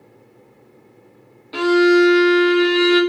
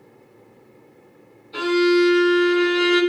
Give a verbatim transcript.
(no speech)